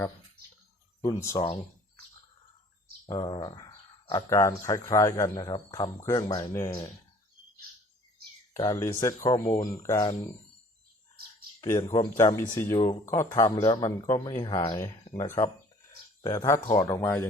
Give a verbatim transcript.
ครับรุ่นสองเอ่ออาการคล้ายๆกันนะครับทำเครื่องใหม่เนี่ยการรีเซ็ตข้อมูลการเปลี่ยนความจำ อี ซี ยู ก็ทำแล้วมันก็ไม่หายนะครับแต่ถ้าถอดออกมาอย่าง